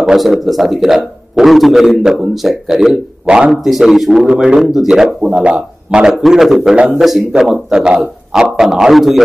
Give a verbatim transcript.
பாசுரத்துல சாதிக்கிறார். பொழுது மெலிந்த புஞ்சக்கரில் வாந்திசை சூழுமெழுந்து திறப்புனலா மல கீழது பிளந்த சிங்கமொத்ததால் அப்பன் ஆழ்துய